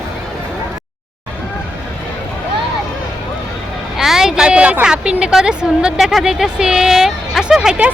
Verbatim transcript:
এই যে সাপিন্ডে কত সুন্দর দেখা যাইতেছে। আসো হাইতে